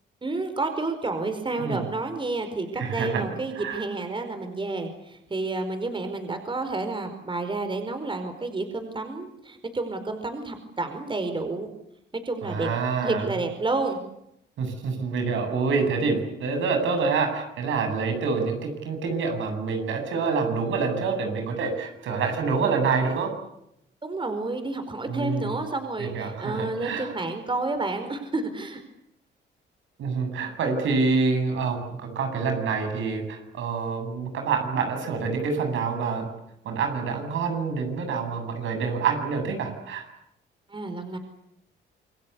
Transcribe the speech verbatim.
Ừm, có chứ. Trời ơi, sao đợt Ừm. đó nha, thì cách đây vào cái dịp hè đó là mình về, thì, à, mình với mẹ mình đã có thể là bày ra để nấu lại một cái dĩa cơm tấm, nói chung là cơm tấm thập cẩm đầy đủ, nói chung là đẹp thiệt là À! đẹp luôn. Mình hiểu. Ôi, thế thì thế rất là tốt rồi ha. Thế là lấy từ những cái kinh kinh nghiệm mà mình đã chưa làm đúng ở lần trước để mình có thể sửa lại cho đúng ở lần này, đúng không? Đúng rồi, đi học hỏi thêm Ừm, nữa, xong rồi, mình hiểu. ờ, lên trên mạng coi á bạn. Ừm, vậy thì, ờ, c qua cái lần này thì, ờ, các bạn bạn đã sửa được những cái phần nào mà món ăn nó đã ngon đến mức nào mà mọi người đều ai cũng đều thích à? À, lần này